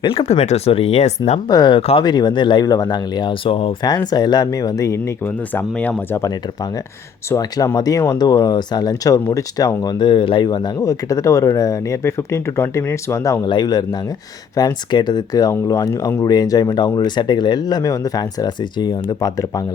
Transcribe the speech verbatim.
Welcome to metro story. S, நம்ம காவேரி வந்து லைவில் வந்தாங்க இல்லையா? ஸோ ஃபேன்ஸ் எல்லாருமே வந்து இன்றைக்கி வந்து செம்மையாக மஜா பண்ணிகிட்ருப்பாங்க. ஸோ ஆக்சுவலாக மதியம் வந்து லஞ்ச் அவர் முடிச்சுட்டு அவங்க வந்து லைவ் வந்தாங்க. ஒரு கிட்டத்தட்ட ஒரு nearby fifteen to twenty minutes வந்து அவங்க லைவில் இருந்தாங்க. ஃபேன்ஸ் கேட்டதுக்கு அவங்களும் அவங்களுடைய என்ஜாய்மெண்ட், அவங்களுடைய சேட்டைகள் எல்லாமே வந்து ஃபேன்ஸ் ரசித்து வந்து பார்த்துருப்பாங்க